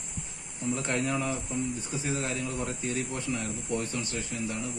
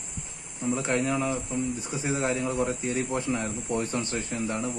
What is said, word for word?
നമ്മൾ കഴിഞ്ഞ തവണ ഇപ്പം ഡിസ്കസ് ചെയ്ത കാര്യങ്ങൾ കുറെ തിയറി പോർഷൻ ആയിരുന്നു. പോയിസൺ റേഷ്യോ എന്താണ്,